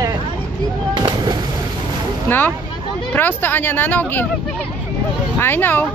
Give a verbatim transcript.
No, prosto Ania, na nogi. I know.